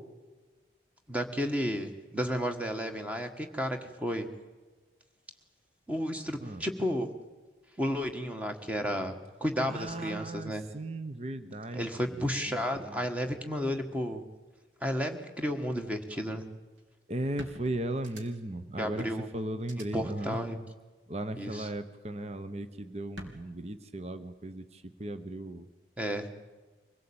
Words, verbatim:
daquele, das memórias da Eleven lá, é aquele cara que foi o instru... Hum. tipo o loirinho lá que era cuidava das crianças, né? Sim, verdade. Ele foi puxado, a Eleven que mandou ele pro... A Eleven que criou o mundo invertido, né? É, foi ela mesmo. Que Agora abriu que você falou, eu lembrei. Portal. Né? Lá naquela Isso. época, né? Ela meio que deu um, um grito, sei lá, alguma coisa do tipo, e abriu. É.